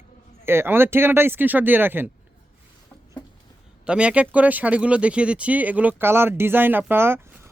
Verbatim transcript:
আমাদের ঠিকানাটা স্ক্রিনশট দিয়ে রাখেন। তো আমি এক এক করে শাড়িগুলো দেখিয়ে দিচ্ছি। এগুলো কালার ডিজাইন আপনারা